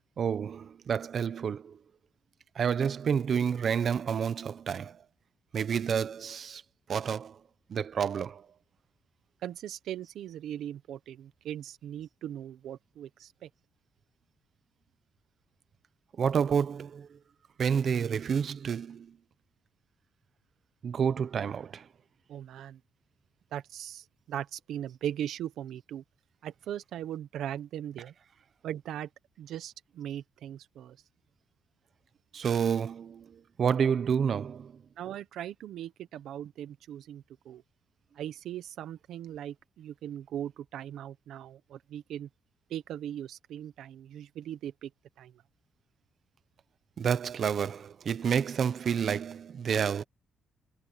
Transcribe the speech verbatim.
Oh, that's helpful. I have just been doing random amounts of time. Maybe that's part of the problem. Consistency is really important. Kids need to know what to expect. What about when they refuse to go to timeout? Oh man, that's that's been a big issue for me too. At first I would drag them there, but that just made things worse. So, what do you do now? Now I try to make it about them choosing to go. I say something like you can go to timeout now or we can take away your screen time. Usually they pick the timeout. That's clever. It makes them feel like they have